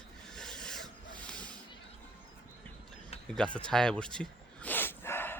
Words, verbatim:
গাছের ছায়ায় বসছি।